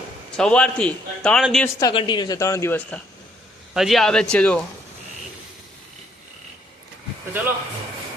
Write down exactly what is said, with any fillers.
સવારથી ત્રણ દિવસ થા કન્ટિન્યુ છે, ત્રણ દિવસ થા હજી આવે જ છે જો. તો ચલો